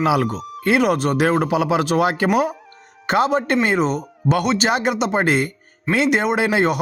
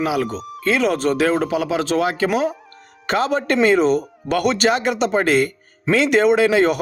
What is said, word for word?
నాలుగు. ఈరోజు దేవుడు పలపరచు వాక్యము, కాబట్టి మీరు బహు జాగ్రత్త పడి మీ దేవుడైన యెహోవా